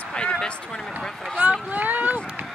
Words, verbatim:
Probably the best tournament ref I've seen.